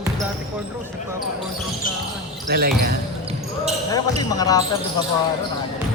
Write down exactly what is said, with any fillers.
Dati corn roast, nagpapa-corn roast naman. Talaga? Pero kasi mga rapper, di ba pa, ano,